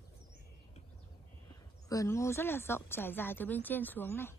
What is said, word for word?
Vườn ngô rất là rộng, trải dài từ bên trên xuống này.